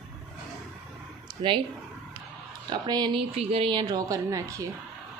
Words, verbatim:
Right, તો આપણે એની figure અહીંયા ડ્રો કરી નાખીએ.